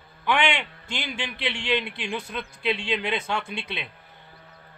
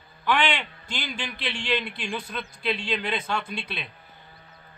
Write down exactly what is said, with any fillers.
आए तीन दिन के लिए इनकी नुसरत के लिए मेरे साथ निकले।